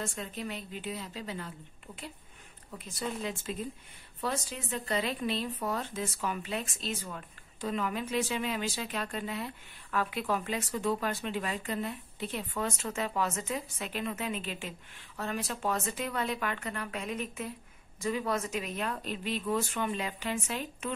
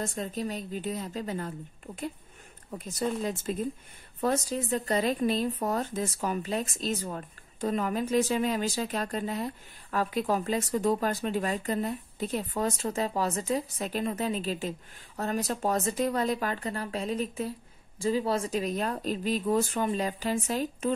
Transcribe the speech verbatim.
करके मैं एक वीडियो यहाँ पे बना लूँ. Okay okay so let's begin. First is the correct name for this complex is what. तो नॉमेनक्लेचर में हमेशा क्या करना है, आपके कॉम्प्लेक्स को दो पार्ट्स में डिवाइड करना है. ठीक है, फर्स्ट होता है पॉजिटिव, सेकंड होता है निगेटिव. और हमेशा पॉजिटिव वाले पार्ट का नाम पहले लिखते हैं, जो भी पॉजिटिव है, या it be goes from left hand side to